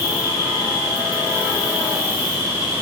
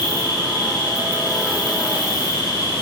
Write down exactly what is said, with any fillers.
(no speech)